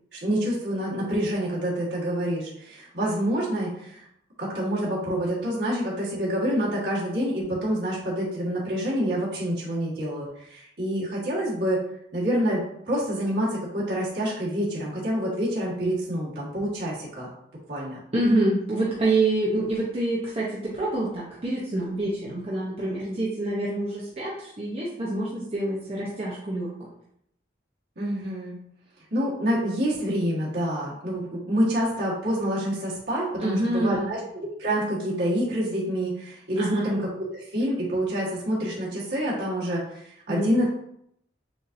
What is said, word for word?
Ш не чувствую на напряжения, когда ты это говоришь. Возможно, как-то можно попробовать. А то, знаешь, я как-то себе говорю: "Надо каждый день", и потом, знаешь, под этим напряжением я вообще ничего не делаю. И хотелось бы, наверное, просто заниматься какой-то растяжкой вечером, хотя бы вот вечером перед сном, там полчасика буквально. Мгм. Вот, а, и, м, и вот ты, кстати, ты пробовал так перед сном, вечером, когда, например, дети, наверное, уже спят, и есть возможность сделать растяжку легкую? Мгм. Ну, на есть время, да. Ну, мы часто поздно ложимся спать, потому что бывает, Мгм. знаешь, мы играем в какие-то игры с детьми или Ага. смотрим какой-то фильм, и получается, смотришь на часы, а там уже О. одиннадцать.